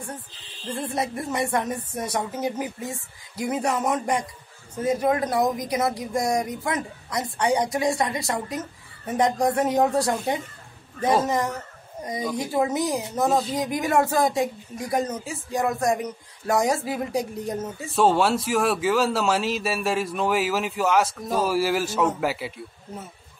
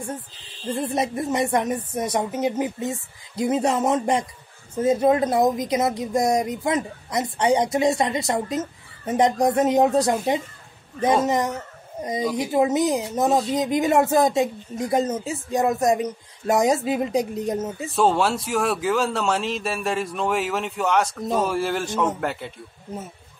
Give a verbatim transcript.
This is, this is like this. My son is uh, shouting at me, please give me the amount back. So they told, now we cannot give the refund. And I actually started shouting. And that person, he also shouted. Then oh. uh, uh, okay. he told me, no, no, we, we will also take legal notice. We are also having lawyers. We will take legal notice. So once you have given the money, then there is no way, even if you ask, no, so they will shout no. back at you. No.